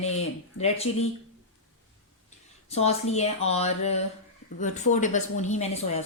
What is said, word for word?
मैंने red chilli sauce ली है और फोर टेबल स्पून ही मैंने सोया